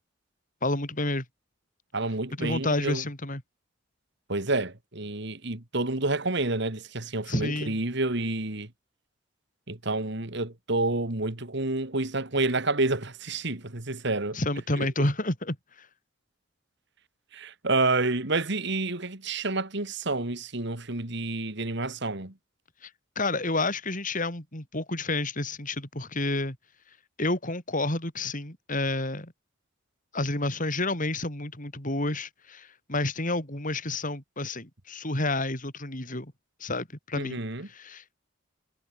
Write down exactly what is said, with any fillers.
Fala muito bem mesmo. Fala muito Eu tenho bem. vontade de ver esse Eu... filme também. Pois é. E, e todo mundo recomenda, né? Diz que assim, é um filme Sim. incrível e. Então eu tô muito com, com isso na- com ele na cabeça pra assistir, pra ser sincero. Sam- Também tô. Ai, mas e, e o que é que te chama a atenção, assim, num filme de, de animação? Cara, eu acho que a gente é um, um pouco diferente nesse sentido, porque eu concordo que sim, é, as animações geralmente são muito, muito boas, mas tem algumas que são, assim, surreais, outro nível, sabe? Pra mim. Uhum.